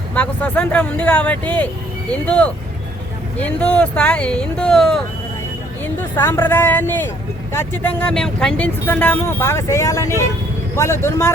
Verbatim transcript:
మాకు స్వతంత్రం ఉంది కాబట్టి హిందూ హిందూ హిందూ హిందూ సాంప్రదాయాన్ని ఖచ్చితంగా మేము ఖండించుతున్నాము. బాగా చేయాలని వాళ్ళు దుర్మార్గ